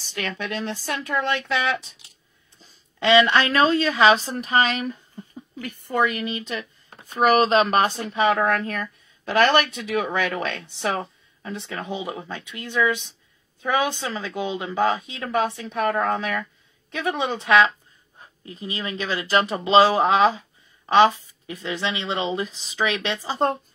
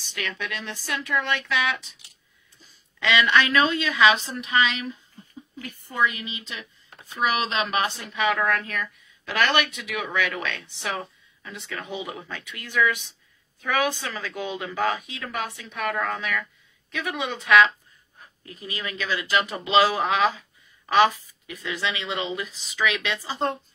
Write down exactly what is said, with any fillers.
stamp it in the center like that. And I know you have some time before you need to throw the embossing powder on here, but I like to do it right away. So I'm just going to hold it with my tweezers, throw some of the gold emboss heat embossing powder on there, give it a little tap. You can even give it a gentle blow off, off if there's any little stray bits. Although